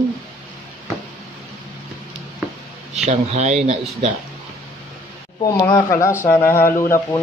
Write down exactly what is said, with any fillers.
Shanghai na isda. Po mga kalasa, nahalo na po